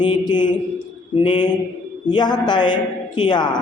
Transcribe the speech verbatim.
नीति ने यह तय किया